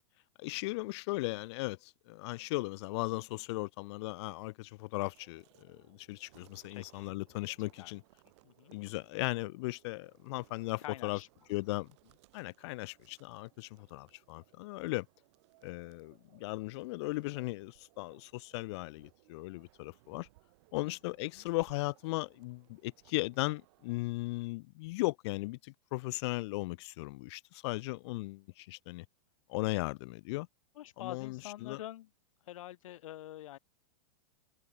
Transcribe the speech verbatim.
İşe yarıyor mu? Şöyle yani, evet. Eee, hani, şey oluyor mesela bazen sosyal ortamlarda, aaa, arkadaşım fotoğrafçı, eee, dışarı çıkıyoruz mesela Peki. insanlarla tanışmak Süper. için. Hı hı. Güzel, yani, böyle, işte, hanımefendiler fotoğraf Kaynaşma. çekiyor da Aynen, kaynaşma için. "A, arkadaşım fotoğrafçı." falan filan. Öyle, eee, yardımcı oluyorum ya da öyle bir, hani, s daha sosyal bir hâle getiriyor. Öyle bir tarafı var. Onun dışında ekstra böyle hayatıma etki eden, ımm, yok yani. Bir tık profesyonel olmak istiyorum bu işte. Sadece onun için, işte, hani, ona yardım ediyor Hoş, ama bazı onun dışında insanların herhâlde, eee, yani